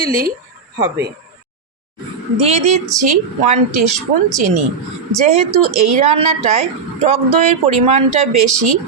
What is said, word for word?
দিলেই হবে। দিয়ে দিচ্ছি ওয়ান টিস্পুন চিনি। যেহেতু এই রান্নাটায় টক দইয়ের পরিমাণটা বেশি,